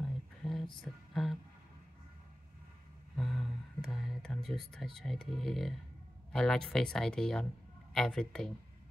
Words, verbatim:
iPad set up. Uh, I don't use Touch I D here. I like Face I D on everything.